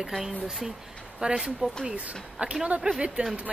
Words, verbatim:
caindo assim, parece um pouco isso. Aqui não dá pra ver tanto, mas